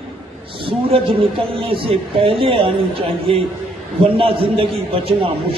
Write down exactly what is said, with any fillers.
सूरज निकलने से पहले आनी चाहिए, वरना जिंदगी बचना मुश्किल।